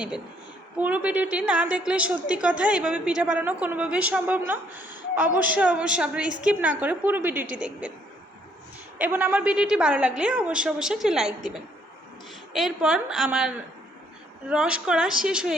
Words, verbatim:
নেবেন। পুরো ভিডিওটি না দেখলে সত্যি কথা এভাবে পিঠা বানানো কোনোভাবেই সম্ভব না। অবশ্যই অবশ্যই আপনারা স্কিপ না করে পুরো ভিডিওটি দেখবেন এবং আমার ভিডিওটি ভালো লাগলে অবশ্যই অবশ্যই একটি লাইক দিবেন। এরপর আমার রস করা শেষ হয়ে